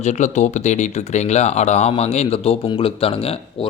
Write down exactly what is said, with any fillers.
பட்ஜெட்டில் தோப்பு தேடிட்டு இருக்கிறீங்களா? அட ஆமாங்க, இந்த தோப்பு உங்களுக்கு தானுங்க.